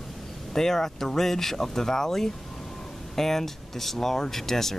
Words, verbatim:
They are at the ridge of the valley and this large desert.